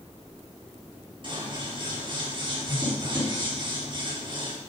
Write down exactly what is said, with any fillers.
(no speech)